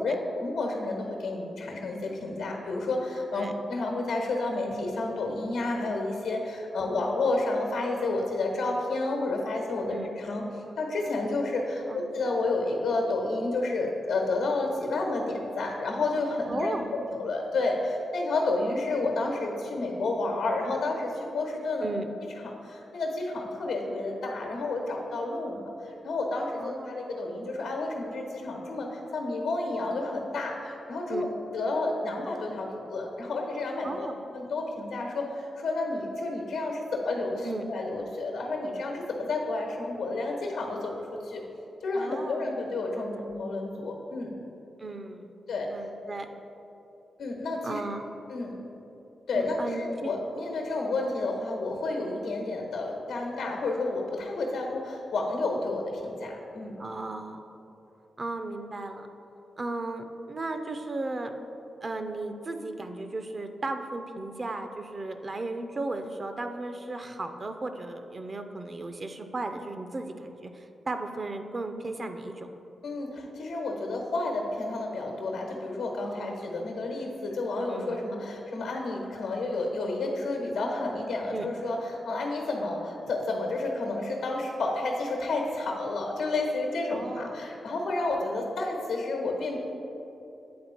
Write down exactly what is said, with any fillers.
人陌生人都会给你产生一些评价，比如说，嗯，经常会在社交媒体，像抖音呀，还有一些呃网络上发一些我自己的照片，或者发一些我的日常。像之前就是我记得我有一个抖音，就是呃得到了几万个点赞，然后就很多人给哦，我评论。对，那条抖音是我当时去美国玩儿，然后当时去波士顿的嗯，机场，那个机场特别特别的大，然后我找不到路嘛。然后我当时就发了一个抖音，就说：“哎，为什么这机场这么像迷宫一样，就很大？”然后之后嗯，得到了两百多条评论，然后这两百多条评哦，论都评价说说：“那你就你这样是怎么留学嗯，来留学的？说你这样是怎么在国外生活的？连个机场都走不出去。”就是很多人哦，会对我这种评头论足，嗯，嗯，对。对对，嗯，那其实啊，嗯，对，嗯，啊，你那其实继续，我面对这种问题的话，我会有一点点的尴尬，或者说我不太会在乎网友对我的评价。嗯，哦。啊，明白了。嗯，那就是，呃，你自己感觉就是大部分评价就是来源于周围的时候，大部分是好的，或者有没有可能有一些是坏的？就是你自己感觉大部分更偏向哪一种？嗯，其实我觉得坏的偏向的比较多吧，就比如说我刚才举的那个例子，就网友说什么什么啊，你可能又有有一个说的比较狠一点的，就嗯，是说，嗯，啊，你怎么怎怎么就是可能是当时保胎技术太强了，就类似于这种话，哦，然后会让我觉得，但是其实我并